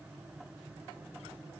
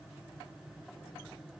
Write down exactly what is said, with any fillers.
(no speech)